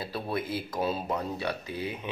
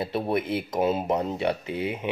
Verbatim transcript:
तो वो एक कौम बन जाते हैं।